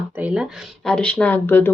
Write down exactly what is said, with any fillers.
ಆಗ್ತಾ ಇಲ್ಲ. ಅರಿಶಿನ ಆಗ್ಬೋದು,